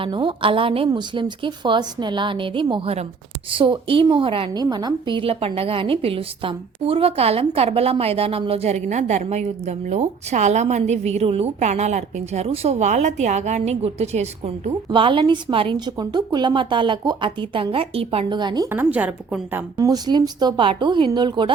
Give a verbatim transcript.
అలానే ముస్లిమ్స్కి ఫస్ట్ నెల అనేది మొహరం. సో ఈ మొహరాన్ని మనం పీర్ల పండగ అని పిలుస్తాం. పూర్వకాలం కర్బలా మైదానంలో జరిగిన ధర్మయుద్ధంలో చాలా మంది వీరులు ప్రాణాలు అర్పించారు. సో వాళ్ళ త్యాగాన్ని గుర్తు చేసుకుంటూ వాళ్ళని స్మరించుకుంటూ కుల మతాలకు అతీతంగా ఈ పండుగని మనం జరుపుకుంటాం. ముస్లిమ్స్ తో పాటు హిందువులు కూడా